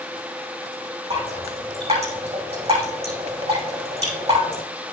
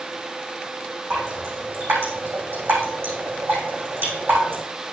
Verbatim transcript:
(no speech)